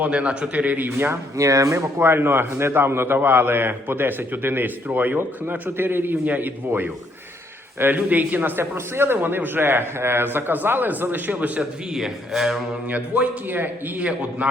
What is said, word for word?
На чотири рівня. Ми буквально недавно давали по десять одиниць тройок на чотири рівня і двойок. Люди, які нас це просили, вони вже заказали. Залишилося дві двойки і одна